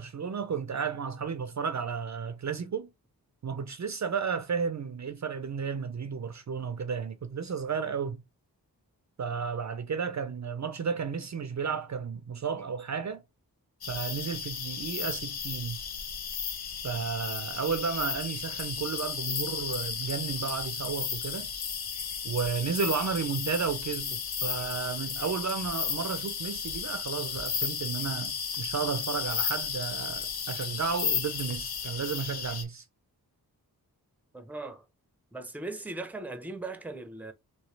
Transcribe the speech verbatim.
برشلونة كنت قاعد مع اصحابي بتفرج على كلاسيكو، وما كنتش لسه بقى فاهم ايه الفرق بين ريال مدريد وبرشلونة وكده، يعني كنت لسه صغير قوي. فبعد كده كان الماتش ده كان ميسي مش بيلعب، كان مصاب او حاجة، فنزل في الدقيقة ستين. فاول بقى ما قام يسخن كل بقى الجمهور اتجنن بقى قعد يصوت وكده، ونزل وعمل ريمونتادا وكسبه. فمن اول بقى ما مره اشوف ميسي دي بقى خلاص بقى فهمت ان انا مش هقدر اتفرج على حد اشجعه ضد ميسي، كان لازم اشجع ميسي. اها. بس ميسي ده كان قديم بقى، كان ال...